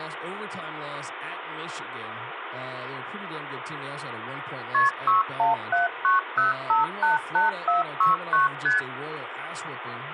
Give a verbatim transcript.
loss, overtime loss at Michigan. Uh, they're a pretty damn good team. They also had a one-point loss at Belmont. Uh, meanwhile, Florida, you know, coming off of just a royal ass whooping.